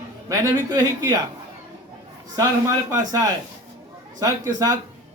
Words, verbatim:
मैंने भी तो यही किया। सर हमारे पास आए, सर के साथ